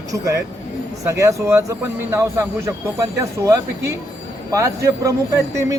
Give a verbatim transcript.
इच्छुक आहेत. सगळ्या सोळाचं पण मी नाव सांगू शकतो, पण त्या सोळापैकी पाच जे प्रमुख आहेत ते मी